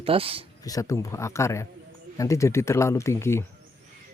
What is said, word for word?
atas bisa tumbuh akar ya, nanti jadi terlalu tinggi.